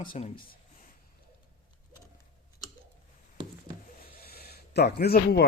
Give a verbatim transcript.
Так, не забувайте.